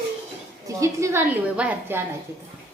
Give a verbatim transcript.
हितलीच आणली बाहेरची आणायची.